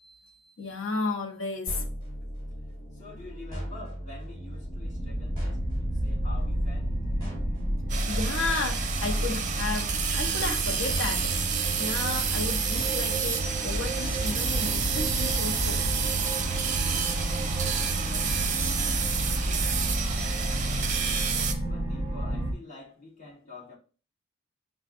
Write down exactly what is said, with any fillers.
Yeah, always. So, do you remember when we used to struggle just to say how we felt? Yeah, I could have, I could have forget that. Yeah, I would feel like a overthinking even in different also. But Deepa, I feel like we can talk